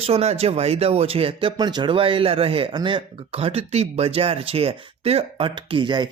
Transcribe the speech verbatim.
દેશોના જે વાયદાઓ છે તે પણ જળવાયેલા રહે અને ઘટતી બજાર છે તે અટકી જાય।